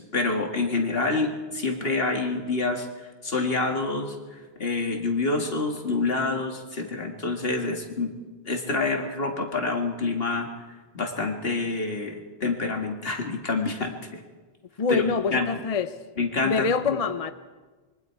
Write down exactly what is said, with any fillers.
pero en general siempre hay días soleados, eh, lluviosos, nublados, etcétera. Entonces es, es traer ropa para un clima bastante temperamental y cambiante. Pero me Bueno, pues encanta, entonces me me encanta. veo con más mal.